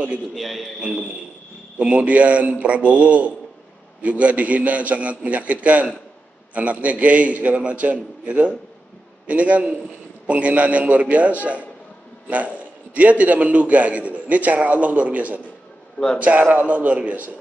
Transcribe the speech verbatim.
gitu. Ya, ya, ya. Kemudian Prabowo juga dihina sangat menyakitkan, anaknya gay segala macam. Itu, ini kan penghinaan yang luar biasa. Nah, dia tidak menduga gitu. Ini cara Allah luar biasa. Luar biasa. Cara Allah luar biasa.